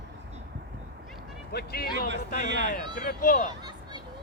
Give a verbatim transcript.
Спокійно, Тримакова.